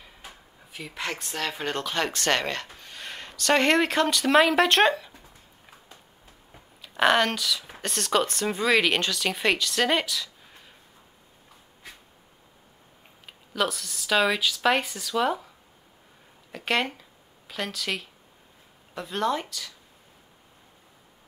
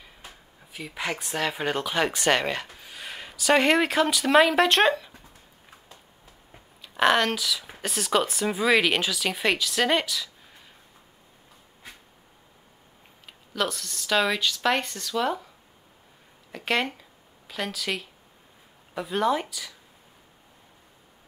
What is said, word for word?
A few pegs there for a little cloaks area. So here we come to the main bedroom. And this has got some really interesting features in it. Lots of storage space as well. Again, plenty of light.